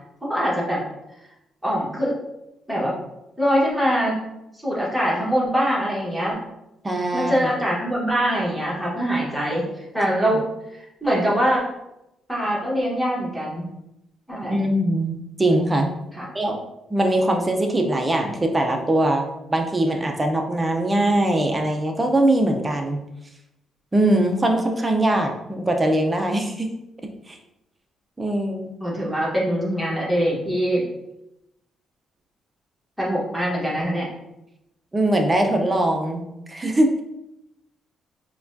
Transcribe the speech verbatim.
เขาก็อาจจะแบบอ๋อคือแบบว่าลอยขึ้นมาสูดอากาศข้างบนบ้างอะไรอย่างเงี้ยใชมาเจออา่กาศข้างบนบ้างอะไรอย่างเงี้ยค่ะเพื่อหายใจแต่เราเหมือนกับว่าปลาก็เลี้ยงยากเหมือนกันใช่อืมจริงค่ะค่ะแล้วมันมีความเซนซิทีฟหลายอย่างคือแต่ละตัวบางทีมันอาจจะน็อกน้ำง่ายอะไรเงี้ยก็ก็มีเหมือนกันอืมค่อนค่อนข้างยากกว่าจะเลี้ยงได้อืโอ้มถือว่าเป็นงานอดิเรกที่สนุกมากเหมือนกันนะคะเนี่ยเหมือนได้ทดลอง